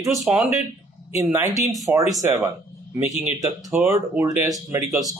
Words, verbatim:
It was founded in nineteen forty-seven, making it the third oldest medical school